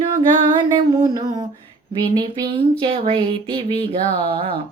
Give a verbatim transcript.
గానమును వినిపించవైతివిగా